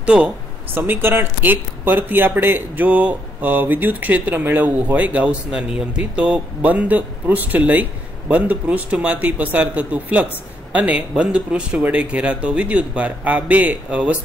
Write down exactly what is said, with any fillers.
તો સમીકરણ એક પરથી આપણે જો વિદ્યુત ક્ષેત્ર મેળવવું હોય ગાઉસના નિયમથી તો બંધ પૃષ્ઠ લઈ બંધ પૃષ્ઠમાંથી પસાર થતું ફ્લક્સ અને બંધ પૃષ્ઠ વડે ઘેરાતો વિદ્યુત ભાર આ બે વસ્તુ